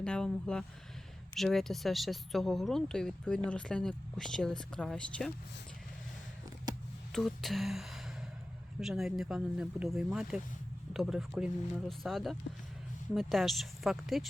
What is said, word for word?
Дерева могла живитися ще з цього ґрунту, і відповідно рослини кущились краще. Тут вже навіть, напевно, не буду виймати, добре вкорінена розсада. Ми теж фактично